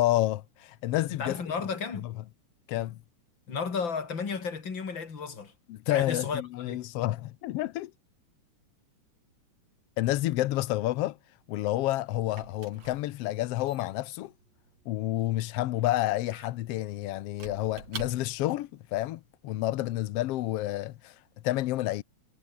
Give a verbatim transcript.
اه الناس دي انت عارف بجد النهارده كام؟ دماغها كام؟ النهارده تمانية وتلاتين يوم العيد الاصغر. العيد الصغير قصدي. الناس دي بجد بستغربها. واللي هو هو هو مكمل في الاجازه هو مع نفسه، ومش همه بقى اي حد تاني. يعني هو نازل الشغل فاهم، والنهارده بالنسبه له آه، تامن يوم العيد.